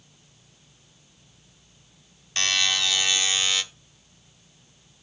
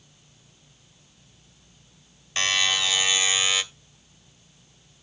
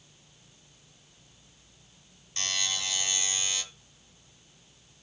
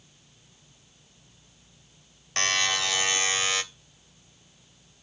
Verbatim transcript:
(no speech)